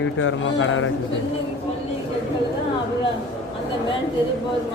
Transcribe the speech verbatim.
வீட்டு வரமா கடை வச்சுட்டு